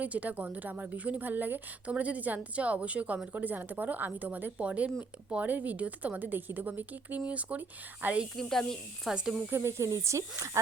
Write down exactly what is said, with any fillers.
যেটা গন্ধটা আমার ভীষণই ভালো লাগে। তোমরা যদি জানতে চাও অবশ্যই কমেন্ট করে জানাতে পারো, আমি তোমাদের পরের পরের ভিডিওতে তোমাদের দেখিয়ে দেবো আমি কী ক্রিম ইউজ করি। আর এই ক্রিমটা আমি ফার্স্টে মুখে মেখে নিচ্ছি।